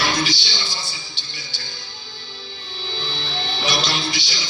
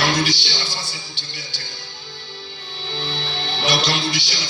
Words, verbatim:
ukamrudishia nafasi ya kutembea tena, na ukamrudishia